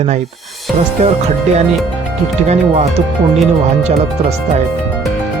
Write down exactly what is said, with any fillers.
नाहीत. रस्त्यावर खड्डे आणि ठिकठिकाणी वाहतूक कोंडीने वाहन चालक त्रस्त आहेत.